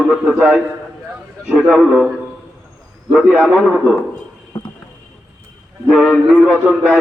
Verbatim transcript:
করতে চাই সেটা হলো যদি এমন হতো যে নির্বাচন ব্যয়